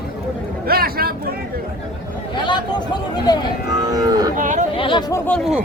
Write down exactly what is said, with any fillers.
এলা তো শুরু হইবে এলা শুরু করব